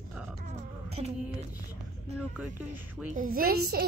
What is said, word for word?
Oh, look at this sweet This baby.